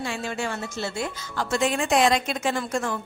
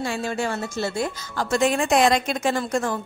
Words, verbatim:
ഞാൻ ഇവിടെ വന്നിട്ടുള്ളത്. അപ്പോഴത്തേക്കിന് തയ്യാറാക്കി എടുക്കാൻ നമുക്ക് നോക്കാം.